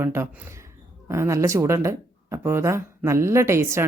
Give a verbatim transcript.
കേട്ടോ. നല്ല ചൂടുണ്ട്. അപ്പോൾ ഇതാ നല്ല ടേസ്റ്റാണ്.